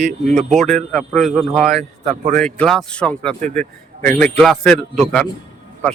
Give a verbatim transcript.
বোর্ডের প্রয়োজন হয়, তারপরে গ্লাস সংক্রান্ত, এখানে গ্লাসের দোকান।